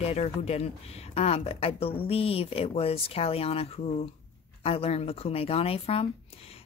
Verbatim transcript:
did or who didn't. Um, but I believe it was Kaliana who I learned Makume Gane from.